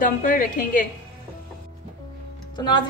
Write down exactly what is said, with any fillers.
दम पर रखेंगे। तो नाज़रीन